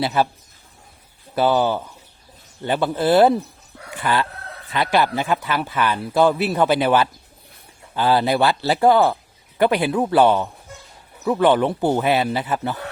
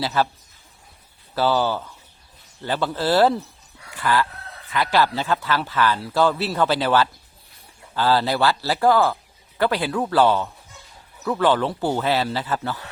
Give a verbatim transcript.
นะครับก็แล้วบังเอิญขาขากลับนะครับทางผ่านก็วิ่งเข้าไปในวัดในวัดแล้วก็ก็ไปเห็นรูปหล่อรูปหล่อหลวงปู่แฮมนะครับเนาะ